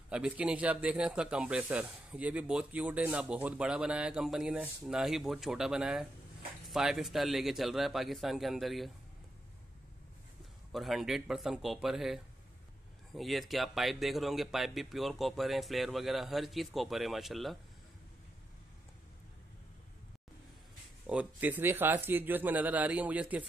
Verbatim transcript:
अब इसके नीचे आप देख रहे हैं इसका कंप्रेसर, ये भी बहुत क्यूट है, ना बहुत बड़ा बनाया है कंपनी ने, ना ही बहुत छोटा बनाया है। फाइव स्टार लेके चल रहा है पाकिस्तान के अंदर ये, और हंड्रेड परसेंट कॉपर है। ये इसके आप पाइप देख रहे होंगे, पाइप भी प्योर कॉपर है, फ्लेयर वगैरह हर चीज कॉपर है माशाल्लाह। और तीसरी खास चीज जो इसमें नजर आ रही है मुझे, इसके